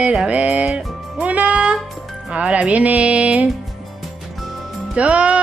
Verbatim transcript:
A ver, a ver. Una. Ahora viene. Dos.